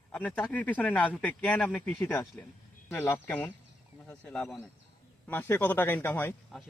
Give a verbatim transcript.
আপনি চাকরির পিছনে না ছুটে কেন আপনি কৃষিতে আসলেন? লাভ কেমন? আমার কাছে লাভ অনেক। মাসে কত টাকা ইনকাম হয়? আশি